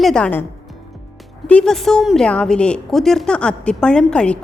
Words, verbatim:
നല്ലതാണ്. ദിവസവും രാവിലെ കുതിർത്ത അത്തിപ്പഴം കഴിക്കുക.